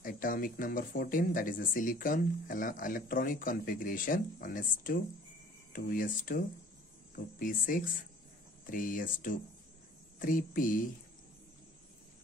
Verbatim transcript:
atomic number fourteen, that is the silicon ele electronic configuration, one s two, two s two, two p six, three s two, three p,